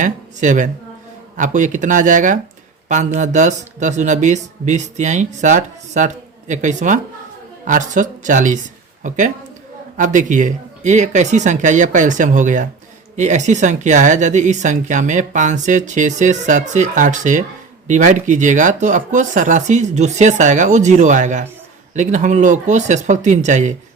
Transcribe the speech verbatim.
है सेवन। आपको ये कितना आ जाएगा, पाँच दूना दस, दस दूना बीस, बीस तिहाई साठ, साठ इक्कीसवां आठ सौ चालीस। ओके, अब देखिए ये एक ऐसी संख्या, ये आपका एलसीएम हो गया। ये ऐसी संख्या है यदि इस संख्या में पाँच से, छः से, सात से, आठ से डिवाइड कीजिएगा तो आपको राशि जो शेष आएगा वो जीरो आएगा, लेकिन हम लोग को शेषफल तीन चाहिए।